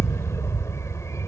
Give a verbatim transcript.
(no speech)